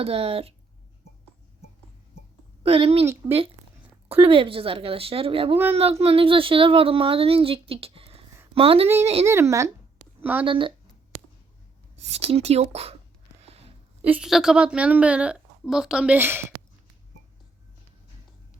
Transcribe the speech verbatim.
kadar. Böyle minik bir kulübe yapacağız arkadaşlar. Ya bu benim aklımda ne güzel şeyler vardı. Madene inecektik. Madene yine inerim ben. Madende sıkıntı yok. Üstü de kapatmayalım, böyle boktan bir